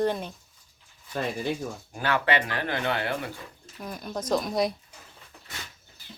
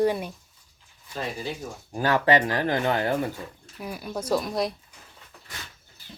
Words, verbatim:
คืนนี่ใส่ก็ได้คือว่าหน้าแป้นนะหน่อยๆแล้วมันอืมผสมเฮ้ย